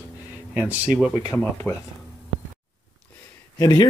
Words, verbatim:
and see what we come up with. And here